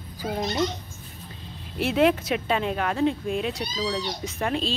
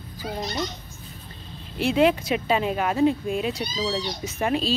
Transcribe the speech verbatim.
చూడండి, ఇదే చెట్టు అనే కాదు, నీకు వేరే చెట్లు కూడా చూపిస్తాను. ఈ